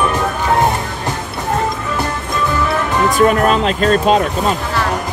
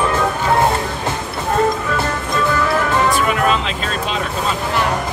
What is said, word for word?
Let's run around like Harry Potter. Come on.